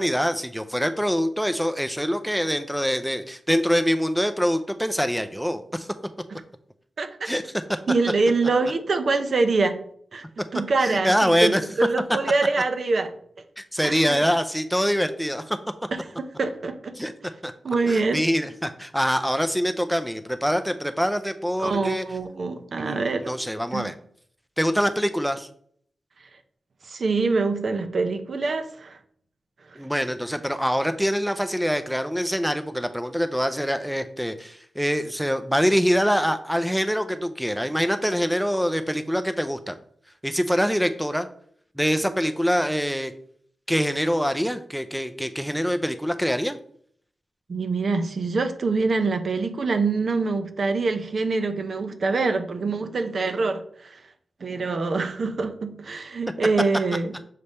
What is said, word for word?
realidad. Si yo fuera el producto, eso, eso es lo que dentro de, de- dentro de mi mundo de producto pensaría yo. ¿Y el, el loguito cuál sería? Tu cara, Ah, así, bueno, con, con los pulgares arriba. sería, ¿verdad? Así todo divertido. Muy bien. Mira, ah, ahora sí me toca a mí. Prepárate, prepárate porque, Oh, a mm, no ver. sé, vamos a ver. ¿Te gustan las películas? Sí, me gustan las películas. Bueno, entonces, pero ahora tienes la facilidad de crear un escenario, porque la pregunta que te voy a hacer, este, eh, se va dirigida a la- a- al género que tú quieras. Imagínate el género de película que te gusta. Y si fueras directora de esa película, eh, ¿qué género haría? ¿Qué, qué, qué, qué género de películas crearía? Y mira, si yo estuviera en la película, no me gustaría el género que me gusta ver, porque me gusta el terror. Pero eh,